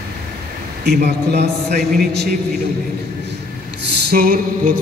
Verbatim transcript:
Immaculata Seiminici Vinome, Sor